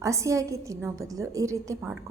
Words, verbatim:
ಹಸಿಯಾಗಿ ತಿನ್ನೋ ಬದಲು ಈ ರೀತಿ ಮಾಡ್ಕೊಂಡು